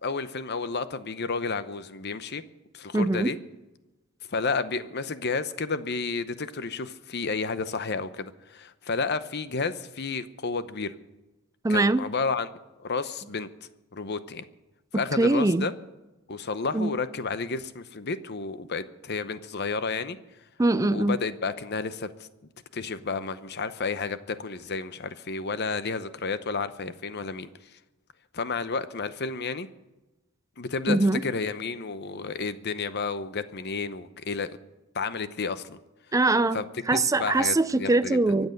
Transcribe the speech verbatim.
اول فيلم اول لقطه بيجي راجل عجوز بيمشي في الخردة مهم. دي، فلقى بي... ماسك جهاز كده بديتكتور يشوف فيه اي حاجه صحيه او كده. فلقى فيه جهاز فيه قوه كبيره، كان تمام. عباره عن راس بنت روبوت يعني. فاخد الراس اوكي. ده وصلحه مم. وركب عليه جسم في البيت، وبقت هي بنت صغيره يعني. مم. وبدأت بقى كأنها لسه بت- بتكتشف بقى، ما- مش عارفة أي حاجة، بتاكل ازاي ومش عارف ايه، ولا ليها ذكريات، ولا عارفة هي فين ولا مين. فمع الوقت مع الفيلم يعني بتبدأ مم. تفتكر هي مين وايه الدنيا بقى، وجت منين وايه، لا- اتعملت ليه أصلا. اه اه، فبتكتشف حاسه بقى حاسه حاجات جامدة فكرته جدا.